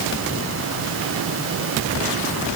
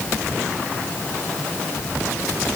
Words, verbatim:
(no speech)